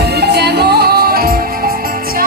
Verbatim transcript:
যেমন